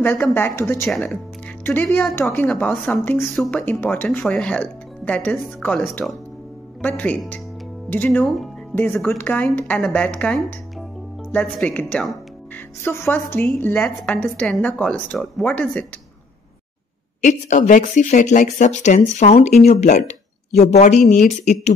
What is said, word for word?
Welcome back to the channel. Today we are talking about something super important for your health, that is cholesterol. But wait, did you know there is a good kind and a bad kind? Let's break it down. So firstly, let's understand the cholesterol. What is it? It's a waxy fat-like substance found in your blood. Your body needs it to